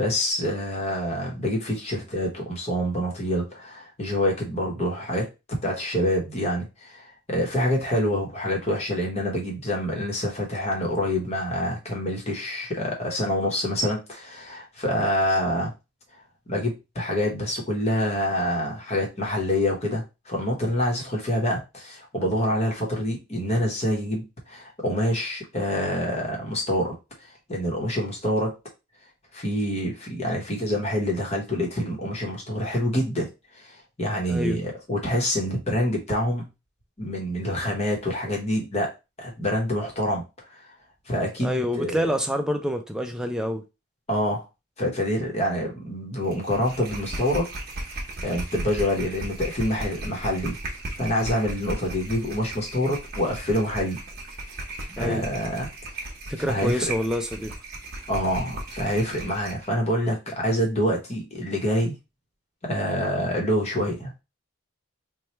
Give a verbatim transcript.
بس آه، بجيب فيه تيشيرتات وقمصان بناطيل جواكت برضه حاجات بتاعت الشباب دي يعني. آه، في حاجات حلوة وحاجات وحشة، لأن أنا بجيب زي ما لسه فاتح يعني قريب، ما كملتش آه، سنة ونص مثلا. ف بجيب حاجات بس كلها حاجات محلية وكده. فالنقطة اللي أنا عايز أدخل فيها بقى وبدور عليها الفترة دي، إن أنا إزاي أجيب قماش آه، مستورد. لأن القماش المستورد في في يعني في كذا محل دخلته لقيت فيه القماش المستورد حلو جدا يعني. ايوه. وتحس إن البراند بتاعهم من من الخامات والحاجات دي، لا براند محترم. ايوه، فأكيد وبتلاقي الاسعار برضو ما بتبقاش غالية قوي. اه ف- فدي يعني مقارنة بالمستورد آه، ما بتبقاش غالية، لأنه تقفيل محل محلي. فأنا عايز أعمل النقطة دي، أجيب قماش مستورد وأقفله محلي. ايوه، آه فكرة كويسة فهيفرق. والله يا صديقي. اه فهيفرق معايا. فأنا بقول لك عايز دلوقتي اللي جاي آه له شوية.